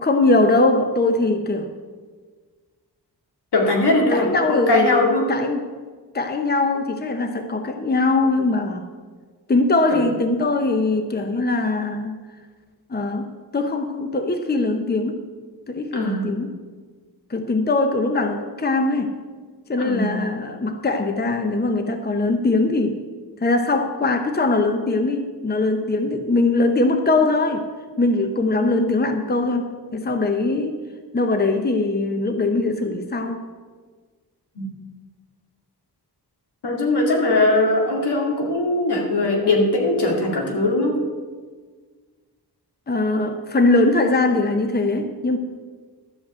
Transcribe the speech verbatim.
Không nhiều đâu, bọn tôi thì kiểu kiểu cãi hết thì cãi nhau cũng cãi nhau cãi cãi nhau thì chắc chắn là sẽ có cãi nhau, nhưng mà tính tôi thì ừ. tính tôi thì kiểu như là uh, tôi không tôi ít khi lớn tiếng, tôi ít khi ừ. lớn tiếng. Cái tính tôi kiểu lúc nào cũng cam ấy, cho nên ừ. là mặc kệ người ta, nếu mà người ta có lớn tiếng thì thật ra sau qua cứ cho nó lớn tiếng đi, nó lớn tiếng thì mình lớn tiếng một câu thôi, mình chỉ cùng lắm lớn tiếng lại một câu thôi, thế sau đấy đâu vào đấy thì lúc đấy mình sẽ xử lý sau. Nói chung là chắc là ông kia ông cũng là người điềm tĩnh trưởng thành các thứ đúng không? Ờ, phần lớn thời gian thì là như thế, nhưng